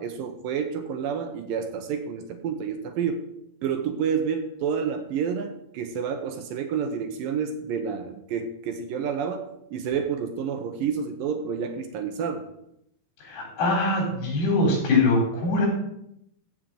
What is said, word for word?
eso fue hecho con lava y ya está seco en este punto, ya está frío. Pero tú puedes ver toda la piedra que se va, o sea, se ve con las direcciones de la, que, que siguió la lava y se ve pues los tonos rojizos y todo, pero ya cristalizado. ¡Ah, Dios! ¡Qué locura!